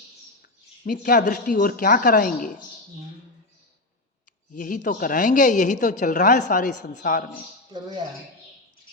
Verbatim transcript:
मिथ्या दृष्टि और क्या कराएंगे? यही तो कराएंगे, यही तो चल रहा है सारे संसार में।